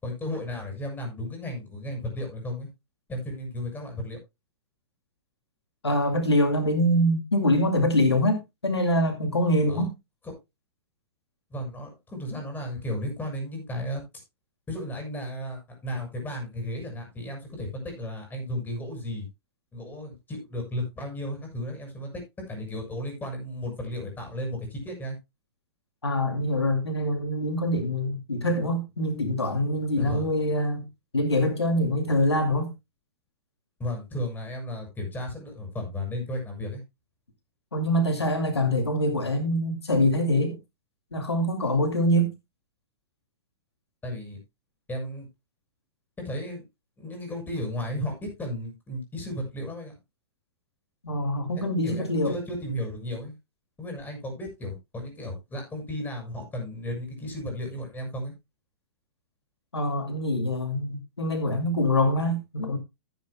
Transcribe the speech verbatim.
có cái cơ hội nào để cho em làm đúng cái ngành của cái ngành vật liệu này không ấy? Em chuyên nghiên cứu về các loại vật liệu. Ờ, vật liệu là bên nhưng cũng liên quan tới vật lý đúng không? Cái này là công nghệ đúng không? Không. Vâng, nó không, thực ra nó là kiểu liên quan đến những cái ví dụ là anh là nào cái bàn cái ghế chẳng hạn thì em sẽ có thể phân tích là anh dùng cái gỗ gì, gỗ chịu được lực bao nhiêu các thứ đấy, em sẽ phân tích tất cả những yếu tố liên quan đến một vật liệu để tạo lên một cái chi tiết nha anh. À, hiểu rồi, cái này là liên quan đến kỹ thuật đúng không? Mình tính toán mình chỉ là người lên kế hoạch cho những người thợ làm đúng không? Vâng, thường là em là kiểm tra chất lượng sản phẩm và lên kế hoạch làm việc ấy. Ồ, nhưng mà tại sao em lại cảm thấy công việc của em sẽ bị thay thế, là không không có môi trường nhiều? Tại vì em em thấy những cái công ty ở ngoài họ ít cần kỹ sư vật liệu lắm anh ạ. Ờ, họ không cần kỹ sư vật liệu. Chưa chưa tìm hiểu được nhiều ấy. Không biết là anh có biết kiểu có những kiểu dạng công ty nào họ cần đến những cái kỹ sư vật liệu như bọn em không ấy? Ờ, em nghĩ uh, ngành của em nó cũng rộng mà.